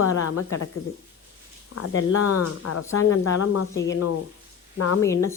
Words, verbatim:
வராமல் கிடக்குது. அதெல்லாம் அரசாங்கம் தானம்மா செய்யணும். நாம் என்ன